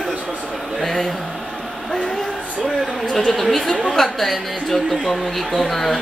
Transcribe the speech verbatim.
えー、そうちょっと水っぽかったよね、ちょっと小麦粉が。